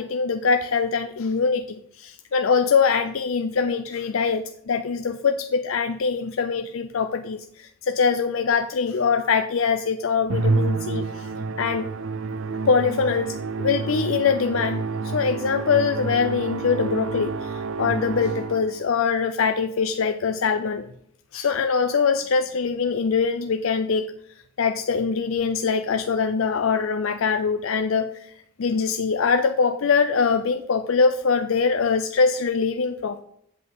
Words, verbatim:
the gut health and immunity. And also anti-inflammatory diets, that is the foods with anti-inflammatory properties such as omega three or fatty acids or vitamin C and polyphenols will be in a demand. So examples where we include the broccoli or the bell peppers or fatty fish like a salmon. So and also a stress relieving ingredients we can take, that's the ingredients like ashwagandha or maca root and the gingersy are the popular uh, being popular for their uh, stress relieving properties.